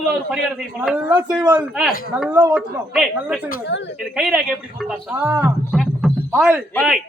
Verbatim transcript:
ஒரு பரிகாரம் செய்ய சொன்னா நல்லா செய்வாள் நல்லா ஓட்டணும் நல்லா செய்வாள் இது கைராக எப்படி கொடுத்தாங்க ஆ பாய் பாய்